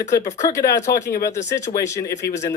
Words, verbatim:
The clip of Crooked I talking about the situation if he was in the